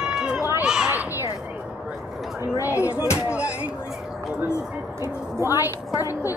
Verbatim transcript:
You're white right here. You're red everywhere. It's white, perfectly